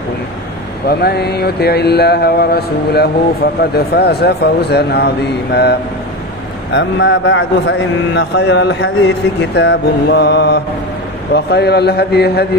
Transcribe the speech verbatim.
ومن يطع الله ورسوله فقد فاز فوزا عظيما. أما بعد، فإن خير الحديث كتاب الله، وخير الهدي هدي